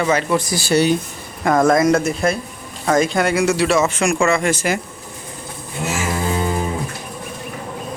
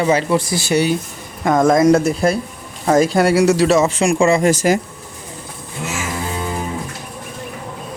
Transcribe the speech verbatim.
বাইর করছি সেই লাইনটা দেখাই। এখানে কিন্তু দুটো অপশন করা হয়েছে।